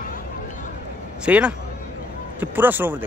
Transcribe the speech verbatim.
सही है ना। तो पूरा सरोवर